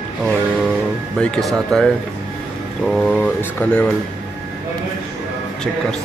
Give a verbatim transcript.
और भाई के साथ आए तो इसका लेवल चेक कर